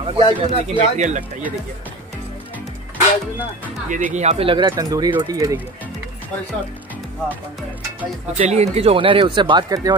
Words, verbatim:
देखिए मटेरियल लगता है, ये देखिए ये देखिए यहाँ पे लग रहा है तंदूरी रोटी, ये देखिए। तो चलिए इनके जो ओनर है उससे बात करते हैं।